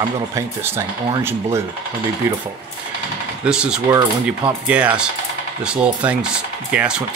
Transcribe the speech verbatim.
I'm going to paint this thing orange and blue. It'll be beautiful. This is where when you pump gas, this little thing's gas went